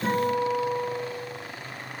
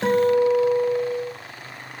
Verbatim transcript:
(no speech)